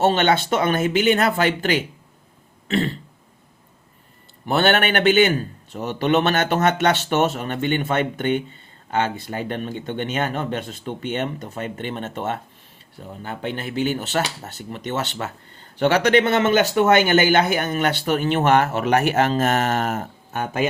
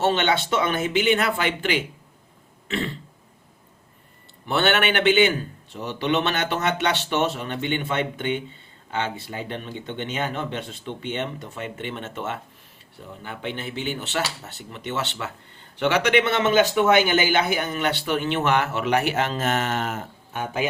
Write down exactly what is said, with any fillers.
o nga lasto ang nahibilin ha, five three. Mao na lang na nabilin. So tulo man atong hot lasto, so ang nabilin five three. Ah, gislide-an man gito ganiha no versus two p m to five three man ato ah. So napay nahibilin usa, basig motiwas ba. So kato day mga manglastuhay nga lahi-lahi ang lasto inyo ha or lahi ang uh, uh, taya